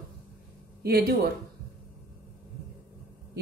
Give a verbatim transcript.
يدور